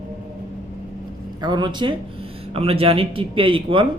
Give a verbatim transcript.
এখন হচ্ছে আমরা জানি টিপিআই ইকুয়াল